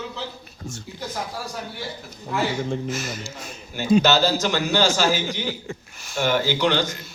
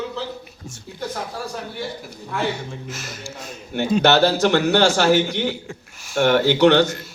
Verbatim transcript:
इथं सातारा सांगली आहे. दादांचं म्हणणं असं आहे की एकूणच